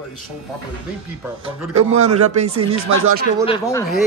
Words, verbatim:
E só o papo aí, bem pipa. Eu, mano, eu já pensei nisso, mas eu acho que eu vou levar um rei.